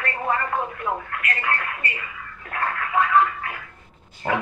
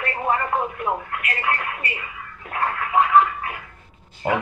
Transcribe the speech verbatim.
They want to go slow. Can you please?